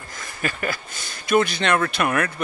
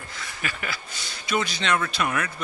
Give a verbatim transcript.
George is now retired, but